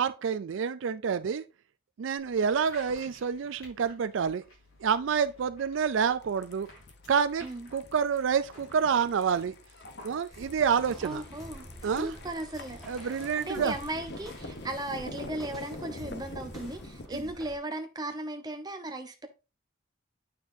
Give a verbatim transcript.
Mark అయింది. ఏమిటంటే అది నేను ఎలాగ ఈ సొల్యూషన్ కనిపెట్టాలి. ఈ అమ్మాయి పొద్దున్నే లేవకూడదు, కానీ హ్మ్. కుక్కర్ రైస్ కుక్కర్ ఆన్ అవ్వాలి. ఆ! ఇది ఆలోచన. ఓహో! ఆ! సూపర్ అసలు. అంటే మీ బ్రిలియంట్‌గా అమ్మాయికి అలా ఎర్లీగా లేవడానికి కొంచెం ఇబ్బందవుతుంది. ఎందుకు లేవడానికి కారణం ఏంటి అంటే ఆమె రైస్ పె